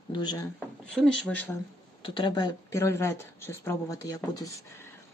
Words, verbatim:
дуже суміш вийшла. То треба Піроль Ред ще спробувати, як буде з